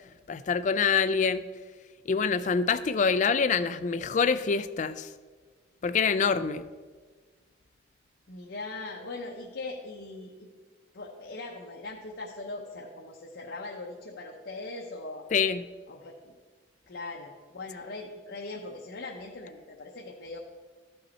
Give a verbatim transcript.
para estar con alguien. Y bueno, el Fantástico Bailable eran las mejores fiestas, porque era enorme. Mirá, bueno, ¿y qué? Y, y era como, ¿eran fiestas solo como se cerraba el boliche para ustedes? O, sí. O, claro, bueno, re, re bien, porque si no el ambiente me, me parece que es medio